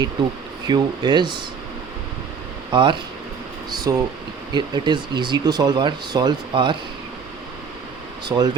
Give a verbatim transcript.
to Q is R. So it, it is easy to solve R. Solve R. Solve